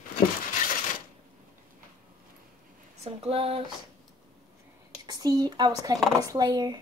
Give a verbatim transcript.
some gloves. See, I was cutting this layer.